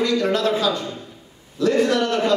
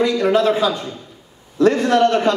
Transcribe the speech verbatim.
in another country, lives in another country.